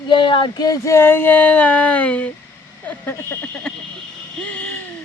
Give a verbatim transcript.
আর কিছু নাই।